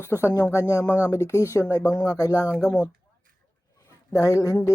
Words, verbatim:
gustusan yung kanyang mga medication na ibang mga kailangang gamot dahil hindi